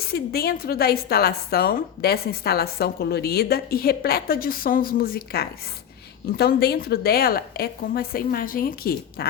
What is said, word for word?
se dentro da instalação, dessa instalação colorida e repleta de sons musicais. Então, dentro dela é como essa imagem aqui, tá?